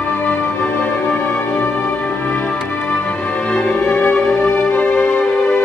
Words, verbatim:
(no speech)